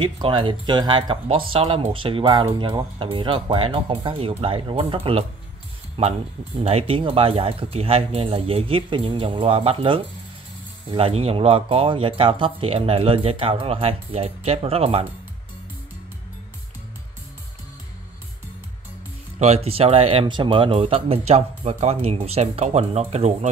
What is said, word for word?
Tiếp con này thì chơi hai cặp boss sáu lá một series ba luôn nha các bác, tại vì rất là khỏe, nó không khác gì cục đẩy, nó quánh rất là lực, mạnh, nảy tiếng ở ba giải cực kỳ hay, nên là dễ ghép với những dòng loa bass lớn, là những dòng loa có giải cao thấp thì em này lên giải cao rất là hay, giải trép nó rất là mạnh. Rồi thì sau đây em sẽ mở nội thất bên trong và các bác nhìn cùng xem cấu hình nó, cái ruột nó